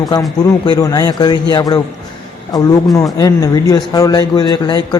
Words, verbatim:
કામ પૂરું કર્યું અને અહીંયા કરી આપણે આ વ્લોગનો એન્ડ. વિડીયો સારો લાગ્યો તો એક લાઈક કરો.